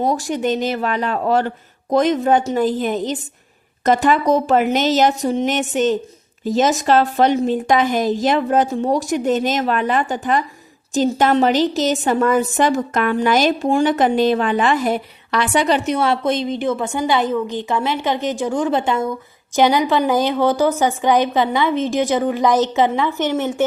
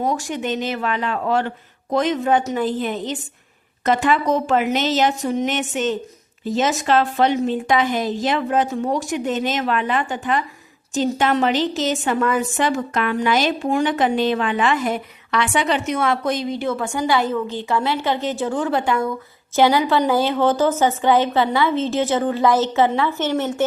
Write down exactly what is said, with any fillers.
मोक्ष देने वाला और कोई व्रत नहीं है। इस कथा को पढ़ने या सुनने से यश का फल मिलता है। यह व्रत मोक्ष देने वाला तथा चिंतामणि के समान सब कामनाएं पूर्ण करने वाला है। आशा करती हूँ आपको ये वीडियो पसंद आई होगी। कमेंट करके ज़रूर बताओ। चैनल पर नए हो तो सब्सक्राइब करना, वीडियो ज़रूर लाइक करना। फिर मिलते